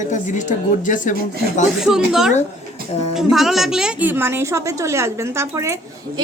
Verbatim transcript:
একটা জিনিসটা গর্জিয়াস এবং খুব সুন্দর, ভালো লাগলে মানে শপে চলে আসবেন। তারপরে